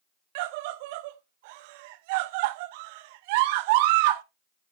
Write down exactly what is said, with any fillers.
(no speech)